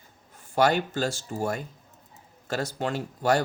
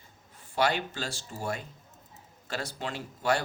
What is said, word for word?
five plus two y corresponding y